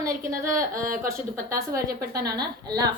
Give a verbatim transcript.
വന്നിരിക്കുന്നത് കുറച്ച് ദുപ്പത്താസ് പരിചയപ്പെടുത്താനാണ്. എല്ലാ